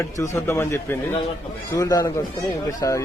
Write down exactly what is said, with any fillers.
చూసొద్దామని చెప్పింది, చూడడానికి వస్తే ఇంకా